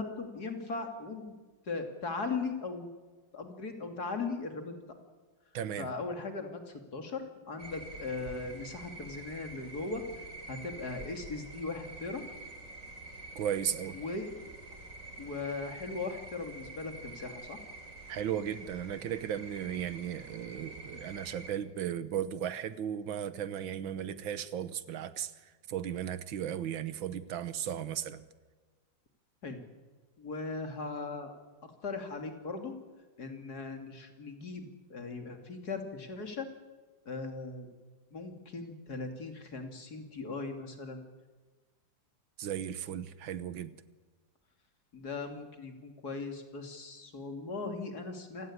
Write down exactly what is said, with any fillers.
لابتوب ينفع تعلي او ابجريد او تعلي الرامات بتاعته. تمام. فاول حاجه الرامات ستاشر عندك المساحه التخزينيه اللي جوه هتبقى اس اس دي واحد تيرا. كويس قوي. و وحلوه واحد تيرا بالنسبه لك كمساحه، صح؟ حلوه جدا. انا كده كده يعني انا شغال برضه واحد وما كمان يعني ما مليتهاش خالص، بالعكس فاضي منها كتير قوي، يعني فاضي بتاع نصها مثلا. حلو. وهقترح عليك برضو ان نجيب يبقى في كارت شاشه ممكن تلاتين خمسين تي اي مثلا. زي الفل، حلو جدا. ده ممكن يكون كويس، بس والله انا سمعت